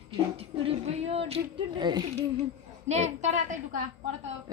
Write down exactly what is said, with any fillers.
Nek, tora tayo duka, para to.